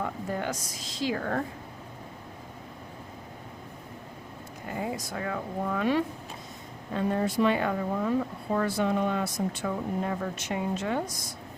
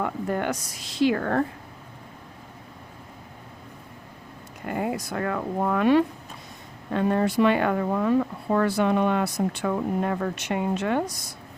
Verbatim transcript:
this here. Okay, so I got one, and there's my other one. Horizontal asymptote never changes.